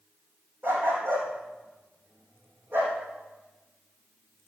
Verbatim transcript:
(no speech)